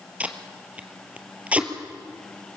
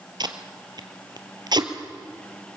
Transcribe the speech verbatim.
(no speech)